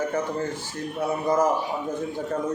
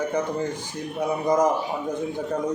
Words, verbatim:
তুমি সিল পালন করো, পঞ্চশীল